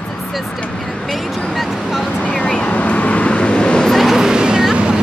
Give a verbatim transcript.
system in a major metropolitan area.